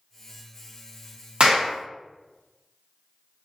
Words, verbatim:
(no speech)